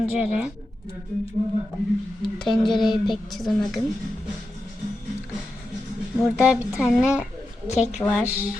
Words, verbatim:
Tencere. Tencereyi pek çizemedim. Burada bir tane kek var.